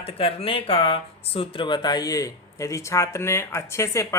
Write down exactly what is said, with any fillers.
करने का सूत्र बताइए। यदि छात्र ने अच्छे से